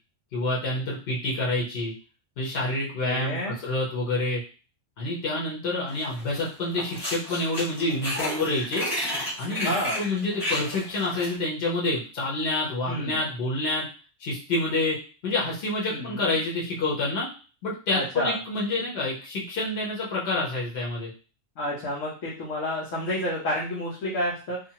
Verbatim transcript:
किंवा त्यानंतर पी-टी करायची. म्हणजे शारीरिक व्यायाम, ओके. कसरत वगैरे आणि त्यानंतर आणि अभ्यासात पण ते शिक्षक पण एवढे म्हणजे युनिफॉर्मवर यायचे आणि हां. इतकं म्हणजे ते परफेक्शन असायचं त्यांच्यामध्ये चालण्यात, हं. वागण्यात, बोलण्यात, शिस्तीमध्ये म्हणजे हसी-मजाक पण हं. करायचे ते शिकवताना. बट त्यात पण अच्छा. एक म्हणजे नाही का, एक शिक्षण देण्याचा प्रकार असायचा त्यामध्ये. अच्छा. मग ते तुम्हाला समजायचं का? कारण की मोस्टली काय असतं